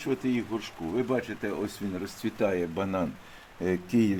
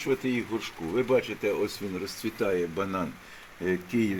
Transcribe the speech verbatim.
Вирощувати їх в горшку. Ви бачите, ось він розцвітає, банан Київ